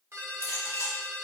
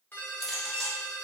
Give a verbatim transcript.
(no speech)